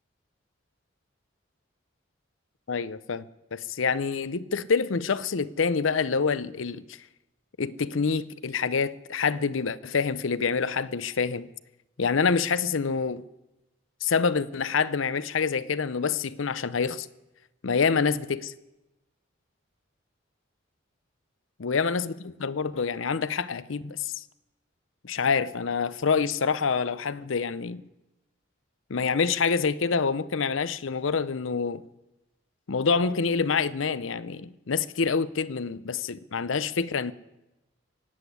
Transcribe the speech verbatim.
ايوه فاهم، بس يعني دي بتختلف من شخص للتاني بقى، اللي هو ال... ال... التكنيك، الحاجات، حد بيبقى فاهم في اللي بيعمله، حد مش فاهم. يعني انا مش حاسس انه سبب ان حد ما يعملش حاجه زي كده انه بس يكون عشان هيخسر. ما ياما ناس بتكسب، وياما ناس بتخسر برضه، يعني عندك حق اكيد. بس مش عارف، انا في رايي الصراحه لو حد يعني ما يعملش حاجه زي كده، هو ممكن ما يعملهاش لمجرد انه الموضوع ممكن يقلب معاه ادمان. يعني ناس كتير قوي بتدمن بس ما عندهاش فكره.